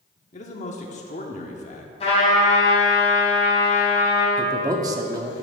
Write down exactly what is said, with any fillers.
It is a most extraordinary fact. It provokes said melody.